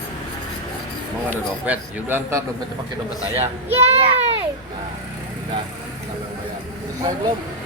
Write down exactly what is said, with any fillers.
Mau ada dompet, yaudah ntar dompetnya pakai dompet saya. Yeay. Nah, udah, sampai bayar. Selesai belum?